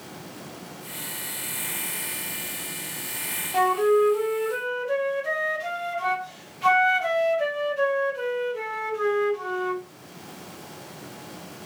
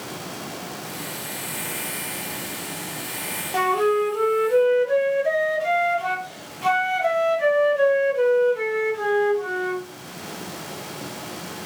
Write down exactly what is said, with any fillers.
(no speech)